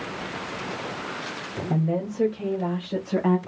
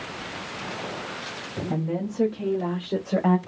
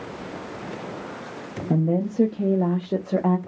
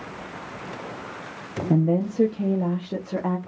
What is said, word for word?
And then Sir Kay lashed at Sir Andred.